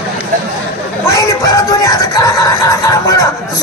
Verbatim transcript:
महिने परत दुनियाचं कळा कळा कळा कळा म्हणा